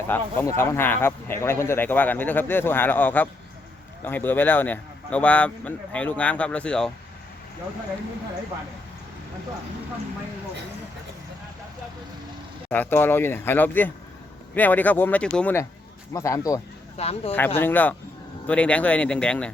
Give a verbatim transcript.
ครับสองหมื่นสามพันห้าครับให้กำไรคนเท่าไหร่ก็ว่ากันไปเด้อครับเด้อโทรหาเราออกครับเราให้เบอร์ไว้แล้วเนี่ยเราว่ามันให้ลูกงามครับเราซื้อเอาเดี๋ยวเท่าไหร่มีเท่าไหร่บาทมันก็มีทำไมตัวเราอยู่เนี่ยให้เราไปสิแม่สวัสดีครับผมแล้วจุดตัวมึงเนี่ยมาสามตัวสามตัวขายตัวนึงแล้วตัวแดงๆตัวอะไรเนี่ยแดงๆเนี่ย